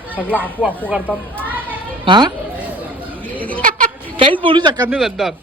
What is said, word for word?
सगळं आपू आपू करतात. हा काहीच बोलू शकत नाही सध्या.